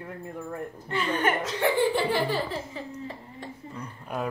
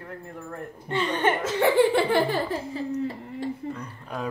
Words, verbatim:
Giving me the right. right uh,